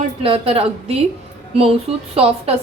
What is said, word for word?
म्हटलं तर अगदी मऊसूत सॉफ्ट